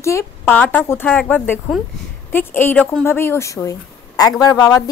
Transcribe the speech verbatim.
কে পাটা কোথায় একবার দেখুন, ঠিক এই রকম ভাবেই ও শোয়। একবার বাবার